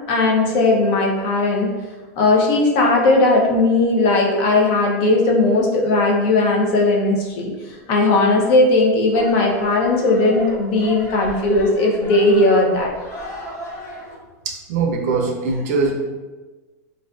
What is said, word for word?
and said my parent. Uh, she started at me like I had gave the most vague answer in history. I honestly think even my parents wouldn't be confused if they hear that. No, because teachers